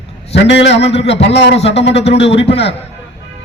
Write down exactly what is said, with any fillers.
சென்னையிலே அமர்ந்திருக்கிற பல்லாவரம் சட்டமன்றத்தினுடைய உறுப்பினர்